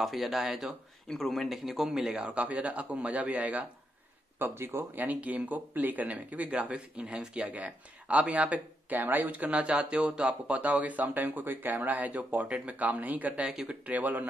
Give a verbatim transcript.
काफ़ी ज़्यादा है तो इम्प्रूवमेंट देखने को मिलेगा और काफ़ी ज़्यादा आपको मज़ा भी आएगा पबजी को यानी गेम को प्ले करने में, क्योंकि ग्राफिक्स इन्हेंस किया गया है। आप यहाँ पे कैमरा यूज करना चाहते हो तो आपको पता होगा कि समटाइम कोई कोई कैमरा है जो पोर्ट्रेट में काम नहीं करता है, क्योंकि ट्रेवल और